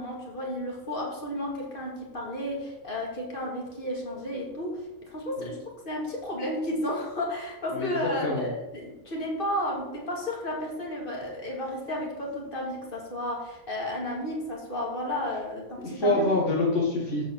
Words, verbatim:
Tu vois, il leur faut absolument quelqu'un qui parlait, euh, quelqu'un avec qui échanger et tout. Et franchement, c'est- je trouve que c'est un petit problème qu'ils ont. Parce que Exactement. euh, tu n'es pas, t'es pas sûr que la personne elle va, elle va rester avec toi toute ta vie, que ça soit euh, un ami, que ça soit voilà, euh, ton Il petit faut ami. avoir de l'autosuffisance.